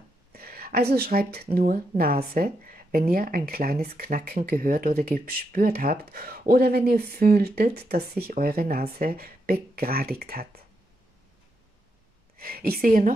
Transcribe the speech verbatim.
Also schreibt nur Nase, wenn ihr ein kleines Knacken gehört oder gespürt habt oder wenn ihr fühltet, dass sich eure Nase begradigt hat. Ich sehe noch